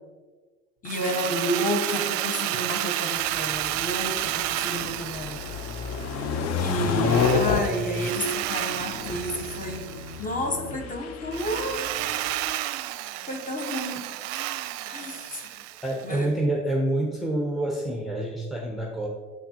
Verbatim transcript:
Io ero louca tantissimo questa canzone, louca tantissimo também. E, ai, aí eles ficaram lá isso foi, nossa, foi tão ruim, foi tão ruim. É, é muito, engra- é muito assim, a gente tá rindo agora.